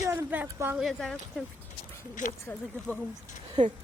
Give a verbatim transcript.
Berg bağlayacağız. Bütün filtreleri yapalım.